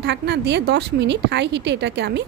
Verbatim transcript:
ঢাকনা দিয়ে দশ মিনিট হাই হিটে এটাকে আমি